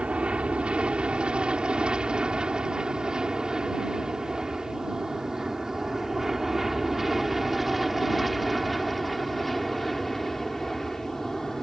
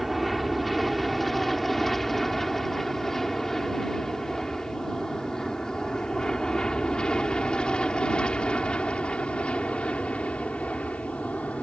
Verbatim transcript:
(no speech)